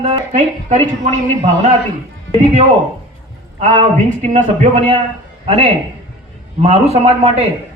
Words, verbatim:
કંઈક કરી છૂટવાની એમની ભાવના હતી, તેથી તેઓ આ વિંગ્સ ટીમના સભ્યો બન્યા અને મારું સમાજ માટે